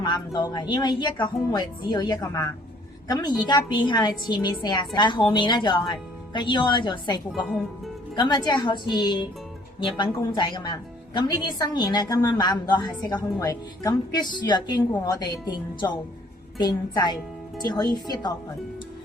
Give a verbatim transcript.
買唔到嘅，因為一個空位只有一個碼。咁而家變向係前面四十四，喺後面咧就係個腰咧就四副個胸，咁啊即係好似日本公仔咁樣。咁呢啲身形咧根本買唔到係四個胸圍，咁必須要經過我哋定做定製，至可以 fit 到佢。